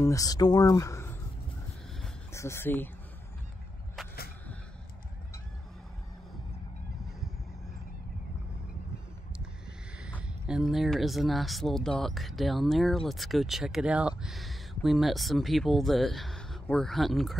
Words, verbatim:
The storm. Let's see. And there is a nice little dock down there. Let's go check it out. We met some people that were hunting crabs.